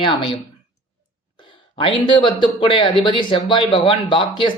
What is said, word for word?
அமையும். ஐந்து பத்துக்குடைய அதிபதி செவ்வாய் பகவான் பாக்கிய